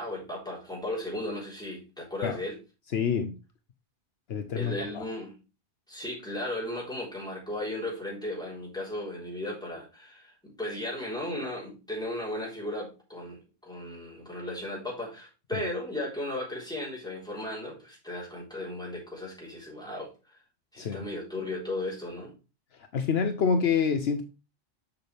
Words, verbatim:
o el Papa Juan Pablo segundo, no sé si te acuerdas de Claro. él. Sí, el Él, eterno él, papá. mm, sí, claro, él no como que marcó ahí un referente, bueno, en mi caso, en mi vida, para pues guiarme, ¿no? Una, tener una buena figura con, con, con relación al Papa. Claro. Pero ya que uno va creciendo y se va informando, pues te das cuenta de un montón de cosas que dices, wow, sí está Sí. medio turbio todo esto, ¿no? Al final, como que sí,